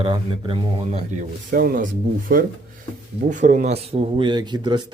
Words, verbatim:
непрямого нагріву. Це у нас буфер. Буфер у нас слугує як гідростат.